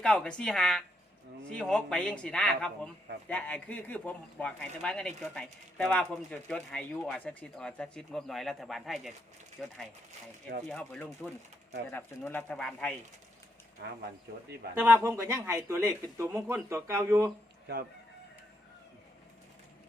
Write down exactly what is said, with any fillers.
เก้ากับสี่ห้าสี่หกไปยังสีหน้าครับผมจะคือคือผมบอกให้แต่ว่าก็ได้จดให้แต่ว่าผมจดจดให้ยูออดสักชิดออดสักชิดงบหน่อยรัฐบาลไทยจะจดให้ให้เอฟซีเข้าไปลงทุนสนับสนุนรัฐบาลไทยแต่ว่าผมก็ยังให้ตัวเลขเป็นตัวมงคลตัวเก้าอยู่